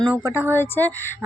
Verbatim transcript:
নৌকাটা হয়েছে